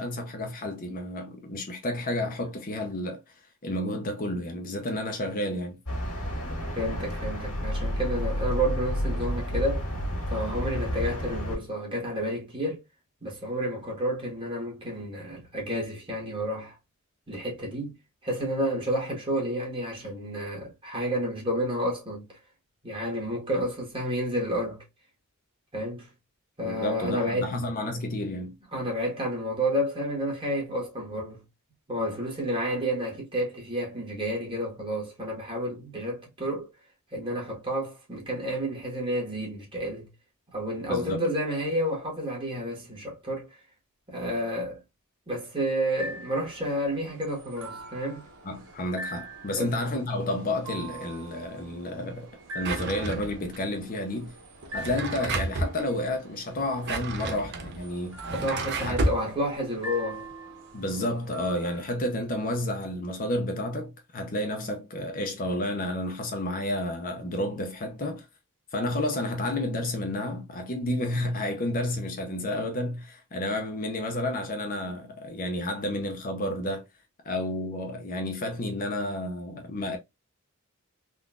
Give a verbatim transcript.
أنسب حاجة في حالتي، ما مش محتاج حاجة أحط فيها ال- المجهود ده كله يعني، بالذات إن أنا شغال يعني. فهمتك فهمتك عشان كده أنا برضه نفس نظامك كده. فعمري ما اتجهت للبورصة، جت على بالي كتير بس عمري ما قررت إن أنا ممكن أجازف يعني وأروح الحتة دي، بحيث إن أنا مش هضحي بشغلي يعني عشان حاجة أنا مش ضامنها أصلا. يعني ممكن أصلا السهم ينزل الأرض، فاهم؟ بالظبط، فأنا ده ده بعدت حصل مع ناس كتير يعني. أنا بعدت عن الموضوع ده بسبب إن أنا خايف أصلا برضه. هو الفلوس اللي معايا دي أنا أكيد تعبت فيها، مش جايالي كده وخلاص، فأنا بحاول بشتى الطرق إن أنا أحطها في مكان آمن بحيث إن هي تزيد مش تقل، أو إن أو تفضل بالظبط. زي ما هي وأحافظ عليها بس مش أكتر. آه بس آه مروحش أرميها كده وخلاص، فاهم؟ آه، عندك حق، بس انت عارف، انت لو طبقت ال ال ال النظريه اللي الراجل بيتكلم فيها دي، هتلاقي انت يعني حتى لو وقعت مش هتقع، فاهم، مره واحده يعني. هتلاحظ هت- وهتلاحظ اللي هو بالظبط، اه يعني حته انت موزع المصادر بتاعتك، هتلاقي نفسك آه، قشطه والله، انا انا حصل معايا دروب في حته، فانا خلاص انا هتعلم الدرس منها اكيد دي. هيكون درس مش هتنساه ابدا. انا مني مثلا عشان انا يعني عدى مني الخبر ده، او يعني فاتني ان انا ما